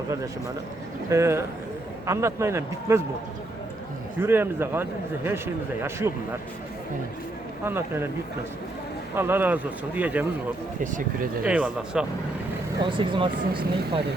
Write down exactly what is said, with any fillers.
Kardeşim hani e, anlatmayla bitmez bu. Hı. Yüreğimizde, kalbimizde, her şeyimizde yaşıyor bunlar. Hı. Anlatmayla bitmez. Allah razı olsun diyeceğimiz bu. Teşekkür ederim. Eyvallah, sağ ol. on sekiz Mart sizin için ne ifade ediyor?